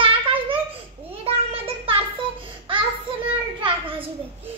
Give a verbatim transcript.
Truck আসবে, এটা আমাদের পাশে আর্সেনাল ট্রাক আসবে।